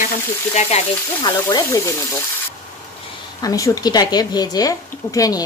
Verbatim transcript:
এখন শুটকিটাকে আগে একটু ভালো করে ভেজে নেব। আমি শুটকিটাকে ভেজে উঠে নিয়ে